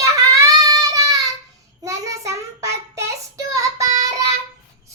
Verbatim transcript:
ಹಾರ ನನ್ನ ಸಂಪತ್ತೆಷ್ಟು ಅಪಾರ